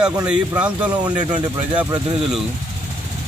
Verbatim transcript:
కాకుండా ఈ ప్రాంతంలో ఉండేటువంటి ప్రజాప్రతినిధులు